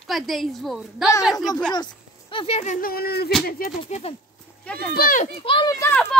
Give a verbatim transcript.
Pe de izvor. Da, pe jos. Fii atent, nu, nu, nu, fii atent, fii atent, fii atent. Fii atent, bă. O lupta,